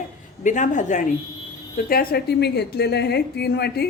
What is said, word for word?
बिना भाजणी. तर त्यासाठी मी घेतलेलं आहे तीन वाटी